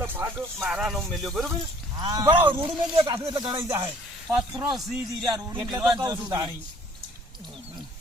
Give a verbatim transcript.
ભાગ મારાનો મેલ્યો બરોબર હા રોડ મે જે કાઢો એટલે ગણાઈ જાય પથરો સી દીરા રોડ એટલે તો કહું છું તારી